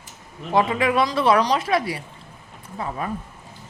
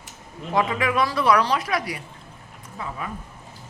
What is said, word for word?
পটলের গন্ধ গরম মশলা দিয়ে বাবা